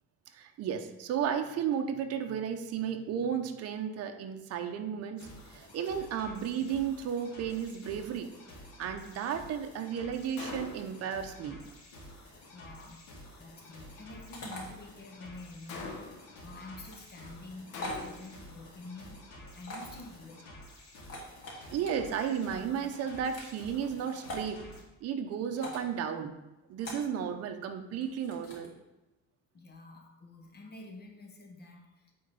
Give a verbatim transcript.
Yes, so I feel motivated when I see my own strength uh, in silent moments. Even uh, breathing through pain is bravery, and that uh, realization empowers me. Uh, that's great. And I feel motivated when I know uh, I'm still standing and isn't broken me and I'm still here. Yes, I remind myself that healing is not straight, it goes up and down. This is normal, completely normal. Yeah, of course. And I remind myself that